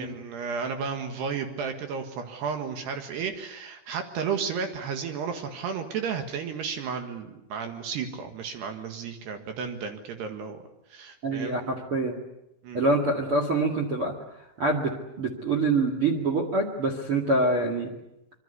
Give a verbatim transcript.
آه، انا بقى مفايب بقى كده وفرحان ومش عارف ايه. حتى لو سمعت حزين وانا فرحان وكده هتلاقيني ماشي مع ال- مع الموسيقى، ماشي مع المزيكا بدندن كده اللي هو ايوه فاهم. حرفيا. اللي هو مم. انت انت اصلا ممكن تبقى قاعد بت... بتقول البيت ببقك، بس انت يعني